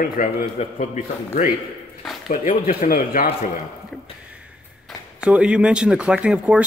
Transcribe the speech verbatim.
That's supposed to be something great, but it was just another job for them. So you mentioned the collecting, of course.